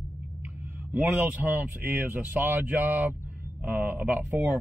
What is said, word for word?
One of those humps is a sod job, uh, about four